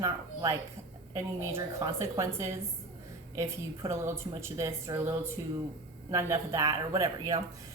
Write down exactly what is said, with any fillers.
not like any major consequences if you put a little too much of this or a little too not enough of that or whatever, you know.